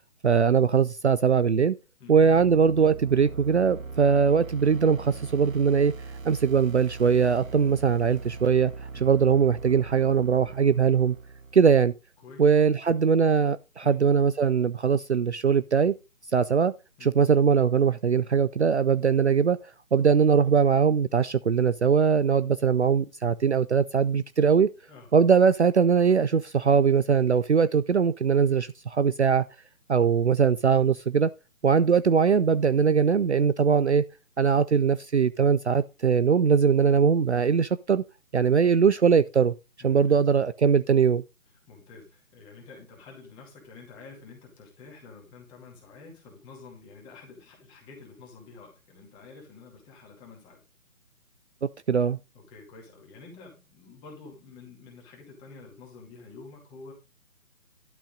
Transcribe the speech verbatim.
فأنا باخلّص الساعة سبعة بالليل إمم. وعندي برضه وقت break وكده، فوقت الbreak ده أنا مخصّصه برضه إن أنا إيه، أمسك بقى الموبايل شوية، أطمن مثلًا على عيلتي شوية، أشوف برضه لو هُم محتاجين حاجة وأنا مروّح أجيبها لهم، كده يعني. كويس. ولحد ما أنا لحد ما أنا مثلًا باخلّص الشغل بتاعي الساعة سبعة إمم. أشوف مثلًا هُم لو كانوا محتاجين حاجة وكده، بابدأ إن أنا أجيبها، وأبدأ إن أنا أروح بقى معاهم نتعشى كلنا سوا، نقعد مثلًا معاهم ساعتين أو تلات ساعات بالكتير أوي، آه. وأبدأ بقى ساعتها إن أنا إيه، أشوف صحابي مثلًا لو في وقت وكده ممكن إن أنا أنزل أشوف صحابي ساعة أو مثلًا ساعة ونُص كده، وعندي وقت معيّن بابدأ إن أنا آجي أنام، لإن طبعًا إيه، أنا عاطي لنفسي تمن ساعات نوم لازم إن أنا أنامهم، ما يقلّش أكتر، يعني ما يقلّوش ولا يكتروا، عشان برضه ممتاز. أقدر أكمّل تاني يوم. ممتاز. يعني أنت أنت محدد لنفسك، يعني أنت عارف إن أنت بترتاح لمّا بتنام تمن ساعات، فبتنظّم يعني ده أحد الح الحاجات اللي بتنظّم بيها وقتك، يعني أنت عارف إن أنا بارتاح على تمن ساعات. بالضبط كده آه. أوكي، كويس أوي. يعني أنت برضه من من الحاجات التانية اللي بتنظّم بيها يومك هو